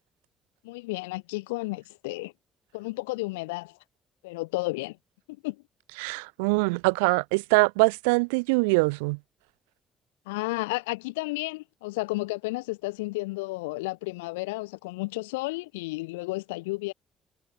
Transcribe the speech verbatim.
Muy bien, aquí con este, con un poco de humedad, pero todo bien. Mm, acá está bastante lluvioso. Ah, a- aquí también, o sea, como que apenas se está sintiendo la primavera, o sea, con mucho sol y luego esta lluvia.